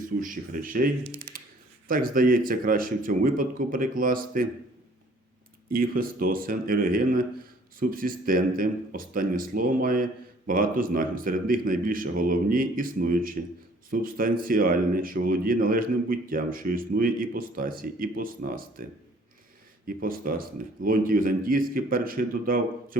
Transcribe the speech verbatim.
сущих речей. Так, здається, краще в цьому випадку перекласти. І фестосен, ерогена, субсистенти. Останнє слово має багато значень. Серед них найбільше головні – існуючі, субстанціальне, що володіє належним буттям, що існує іпостасі, іпоснасти. Іпостасне. Леонтій Візантійський перший додав